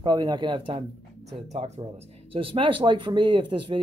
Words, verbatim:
probably not going to have time to talk through all this. So smash like for me if this video